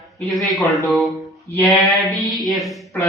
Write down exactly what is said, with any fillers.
which is equal to A D S plus